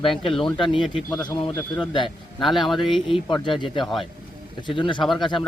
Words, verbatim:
ব্যাংকের লোনটা নিয়ে ঠিকমতো সময় মতো ফেরত দেয়, নাহলে আমাদের এই এই পর্যায়ে যেতে হয়। তো সেই জন্য সবার কাছে আমরা